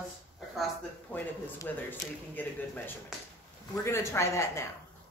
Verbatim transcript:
across the point of his withers so you can get a good measurement. We're going to try that now.